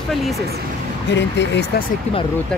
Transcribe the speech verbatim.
Felices. Gerente, esta séptima ruta